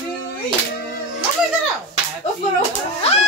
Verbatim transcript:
to you. How do I get out? Happy birthday.